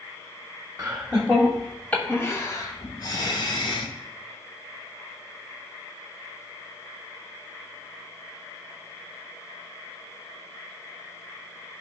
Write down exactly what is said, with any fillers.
(no speech)